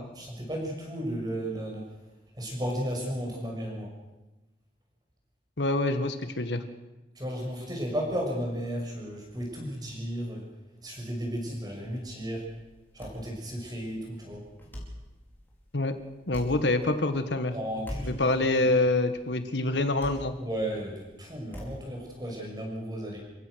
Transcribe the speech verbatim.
Je sentais pas du tout le- le- la, la subordination entre ma mère et moi. Ouais, ouais, je vois ce que tu veux dire. Tu vois, genre, je m'en foutais, j'avais pas peur de ma mère, je, je pouvais tout lui dire. Si je faisais des bêtises, bah, j'allais lui dire. Je racontais des secrets et tout, tu vois. Ouais. Et en gros, t'avais pas peur de ta mère. Non, Tu du pouvais tout, du parler, tout. euh, tu pouvais te livrer normalement. Ouais, de tout, mais vraiment tout n'importe quoi. J'avais une amoureuse, allez.